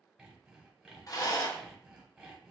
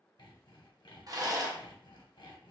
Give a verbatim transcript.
(no speech)